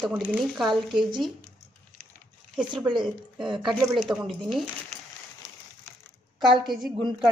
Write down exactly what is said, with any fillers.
ತಗೊಂಡಿದ್ದೀನಿ, ಕಾಲು K G ಹೆಸರುಬೇಳೆ ಕಡಲೆಬೇಳೆ ತೊಗೊಂಡಿದ್ದೀನಿ, ಕಾಲು ಕೆ ಜಿ ಗುಂಡ್ಕಾಳು